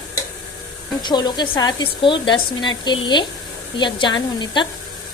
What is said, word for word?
छोलों के साथ इसको दस मिनट के लिए यकजान होने तक